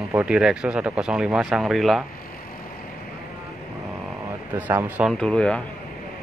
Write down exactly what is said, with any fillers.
body Rexus ada nol lima Shangri-La, uh, The Samson dulu ya.